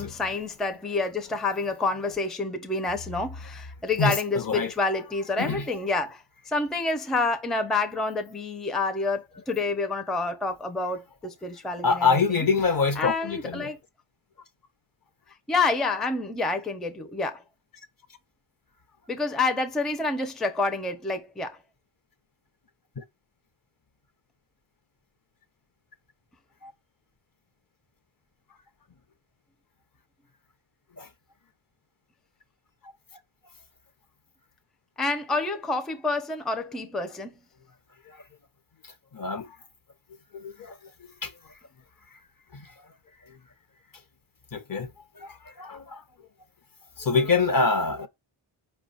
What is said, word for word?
signs that we are just having a conversation between us, you know, Yes, regarding the right. spiritualities or everything. Yeah, something is uh, in a background that we are here today. We're going to talk, talk about the spirituality Are, and are you everything. getting my voice properly, And Tanya? like, yeah, yeah, I'm, yeah, I can get you. Yeah, because I, that's the reason I'm just recording it. Like, yeah, and are you a coffee person or a tea person? Um, okay. So we can uh,